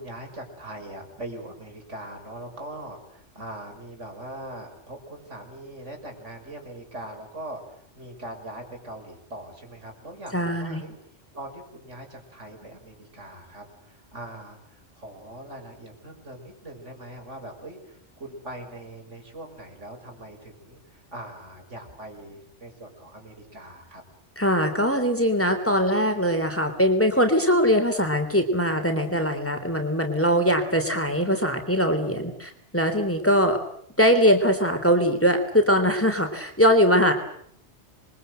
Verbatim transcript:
ย้ายจากไทยอะไปอยู่อเมริกาเนาะแล้วก็อ่ามีแบบว่าพบคุณสามีได้แต่งงานที่อเมริกาแล้วก็มีการย้ายไปเกาหลีต่อใช่ไหมครับแล้วอยากใช่รู้ว่าเฮ้ยตอนที่คุณย้ายจากไทยไปอเมริกาครับอ่าขอรายละเอียดเพิ่มเติมนิดหนึ่งได้ไหมอะว่าแบบเอ้ยคุณไปในในช่วงไหนแล้วทำไมถึงอ่าอยากไปในส่วนของอเมริกาครับค่ะก็จริงๆนะตอนแรกเลยอะค่ะเป็นเป็นคนที่ชอบเรียนภาษาอังกฤษมาแต่ไหนแต่ไรแล้วเหมือนเหมือนเราอยากจะใช้ภาษาที่เราเรียนแล้วทีนี้ก็ได้เรียนภาษาเกาหลีด้วยคือตอนนั้นน่ะค่ะย้อนอยู่มหา